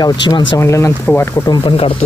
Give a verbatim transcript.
गावची माणसं म्हटल्यानंतर वाट कुटुंब पण काढतो.